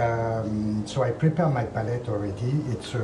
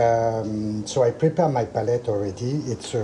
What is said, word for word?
Um, so I prepare my palette already. It's a